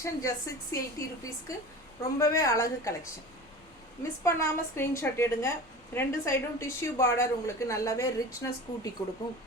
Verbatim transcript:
just six eighty rupees க்கு ரொம்பவே அழகு கலெக்ஷன். மிஸ் பண்ணாம ஸ்கிரீன்ஷாட் எடுங்க. ரெண்டு சைடும் டிஷ்யூ பார்டர் உங்களுக்கு நல்லாவே ரிச்னஸ் கூட்டி கொடுக்கும்.